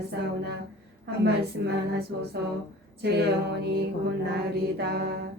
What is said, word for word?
싸우나 한 말씀만 하소서. 제 영혼이 곧 나으리다.